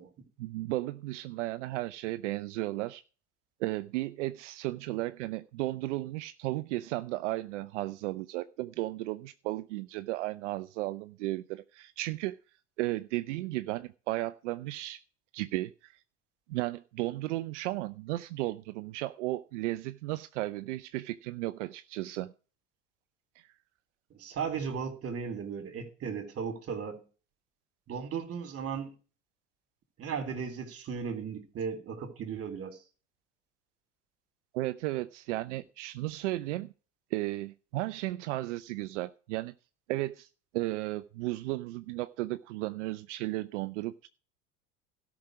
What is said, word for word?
Balık dışında yani her şeye benziyorlar. Ee, bir et sonuç olarak hani dondurulmuş tavuk yesem de aynı hazzı alacaktım. Dondurulmuş balık yiyince de aynı hazzı aldım diyebilirim. Çünkü e, dediğin gibi hani bayatlamış gibi yani dondurulmuş ama nasıl dondurulmuş ya o lezzeti nasıl kaybediyor hiçbir fikrim yok açıkçası. Sadece balıkta değil de böyle ette de tavukta da dondurduğun zaman herhalde lezzeti suyuyla birlikte akıp gidiyor biraz. Evet, evet, yani şunu söyleyeyim, e, her şeyin tazesi güzel. Yani evet, e, buzluğumuzu bir noktada kullanıyoruz bir şeyleri dondurup